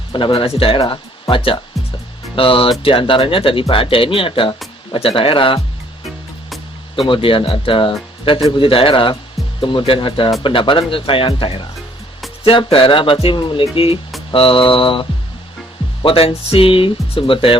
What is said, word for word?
pendapatan asli daerah, pajak. E, di antaranya dari I P A D A ini ada pajak daerah, kemudian ada retribusi daerah, kemudian ada pendapatan kekayaan daerah. Setiap daerah pasti memiliki e, potensi sumber daya